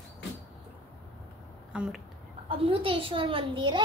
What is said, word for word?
अमृत अमृतेश्वर मंदिर है।